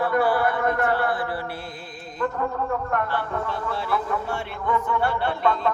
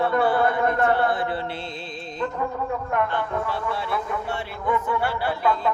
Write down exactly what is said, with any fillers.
চারণে Abu Bakr Umar Usman Ali